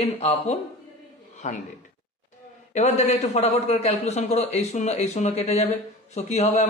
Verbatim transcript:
Ten আপন hundred. এবার দেখো একটু ফটাফট করে ক্যালকুলেশন করো, এই শূন্য এই শূন্য কেটে যাবে, সো কি হবে